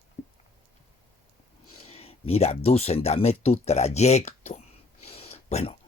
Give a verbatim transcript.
Mira, Dusen, dame tu trayecto. Bueno,